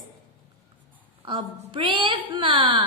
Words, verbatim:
A brave man.